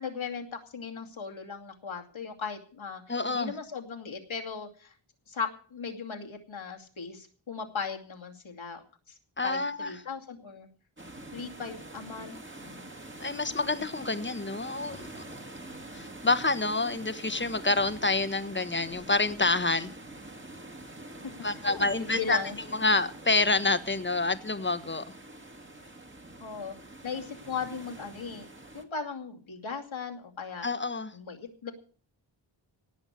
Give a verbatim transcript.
nagre-rent ako kasi ngayon ng solo lang na kwarto, yung kahit, ah, hindi Oo. naman sobrang liit pero sak medyo maliit na space, pumapayag naman sila kahit Ah. three thousand or three five a month. Ay mas maganda kung ganyan 'no? Baka 'no, in the future magkaroon tayo ng ganyan, yung parentahan. Para Sige ma-invest natin lang. yung mga pera natin 'no at lumago. Oo, naisip ko nga din mag-ano, eh, yung parang bigasan o kaya Oo. yung may itlog.